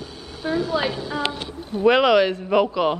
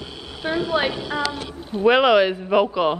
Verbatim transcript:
Fern's like, um... Willow is vocal.